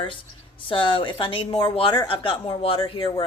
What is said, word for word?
So if I need more water, I've got more water here where